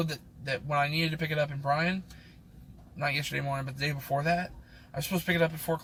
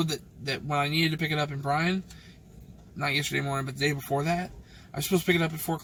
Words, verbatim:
that, that when I needed to pick it up in Bryan, not yesterday morning, but the day before that, I was supposed to pick it up at four o'clock.